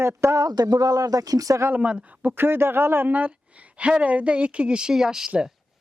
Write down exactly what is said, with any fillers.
Dağıldı, buralarda kimse kalmadı. Bu köyde kalanlar her evde iki kişi yaşlı.